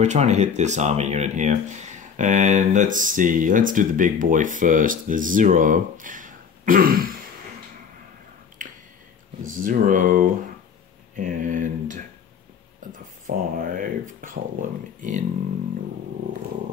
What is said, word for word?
We're trying to hit this army unit here. And let's see, let's do the big boy first, the Zero. Zero and the five column in